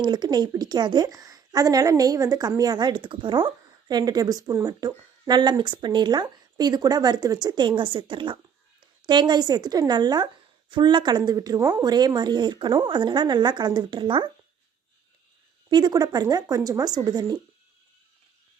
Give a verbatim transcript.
எங்களுக்கு நெய் பிடிக்காது. அதனால் நெய் வந்து கம்மியாக தான் எடுத்துக்க போகிறோம். ரெண்டு டேபிள் ஸ்பூன் மட்டும் நல்லா மிக்ஸ் பண்ணிடலாம். இப்போ இது கூட வறுத்து வச்சு தேங்காய் சேர்த்துடலாம். தேங்காய் சேர்த்துட்டு நல்லா ஃபுல்லாக கலந்து விட்டுருவோம். ஒரே மாதிரியே இருக்கணும், அதனால் நல்லா கலந்து விட்டுடலாம். இது கூட பாருங்கள் கொஞ்சமாக சுடு தண்ணி